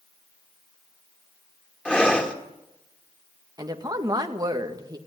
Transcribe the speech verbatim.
And upon my word, he